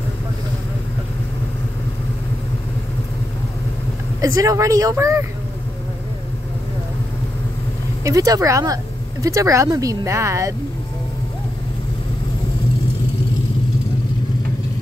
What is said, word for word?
Is it already over? If it's over, I'm a, if it's over, I'm gonna be mad.